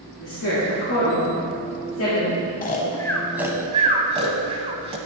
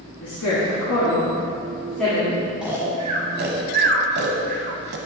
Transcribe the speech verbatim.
The skirt accordingly. seven.